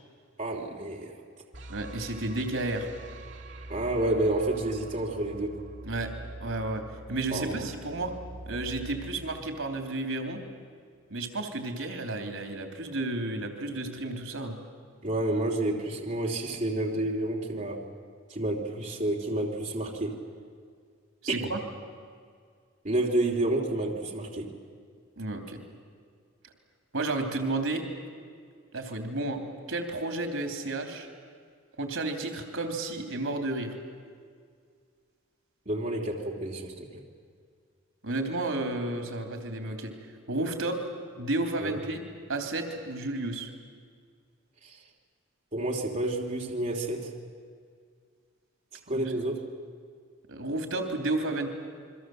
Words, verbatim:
Ah merde. Ouais, et c'était D K R. Ah ouais, bah en fait j'hésitais entre les deux. Ouais, ouais, ouais. Mais je sais pas si pour moi, euh, j'ai été plus marqué par Neuf de Yveron, mais je pense que D K R, il a, il a, il a plus de, il a plus de stream, tout ça, hein. Ouais, mais moi j'ai plus. Moi aussi c'est Neuf de Yveron qui m'a qui m'a le plus euh, qui m'a le plus marqué. C'est quoi? Neuf de Yveron qui m'a le plus marqué. Ouais, ok. Moi, j'ai envie de te demander, là, faut être bon, hein. Quel projet de S C H contient les titres Comme si et Mort de rire? Donne-moi les quatre propositions, s'il te plaît. Honnêtement, euh, ça va pas t'aider, mais ok. Rooftop, Deo Favente, A sept ou Julius? Pour moi, c'est pas Julius ni A sept. C'est quoi les deux autres? Rooftop ou Deo Favente?